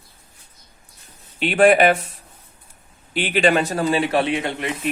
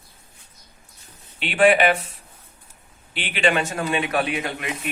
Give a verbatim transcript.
ई bye F, ई की dimension हमने निकाली है, कैलकुलेट की